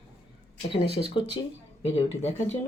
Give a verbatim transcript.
এখানে শেষ করছি। ভিডিওটি দেখার জন্য